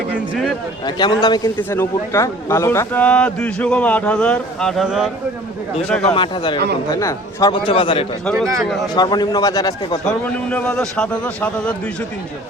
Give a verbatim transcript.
কিনছি। কেমন দামে কিনতেছেন উপরটা ভালোটা? দুইশো কম আট হাজার আট হাজার দুইশো কম আট হাজার এরকম তাই না? সর্বোচ্চ বাজার এটা, সর্বোচ্চ। সর্বনিম্ন বাজার আজকে কত? সর্বনিম্ন বাজার সাত হাজার সাত হাজার দুইশো তিনশো।